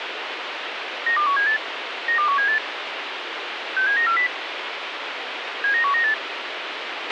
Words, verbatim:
(no speech)